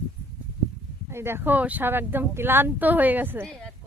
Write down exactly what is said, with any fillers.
এই দেখো সব একদম ক্লান্ত হয়ে গেছে।